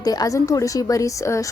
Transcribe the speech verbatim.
ते अजून थोडीशी बरीच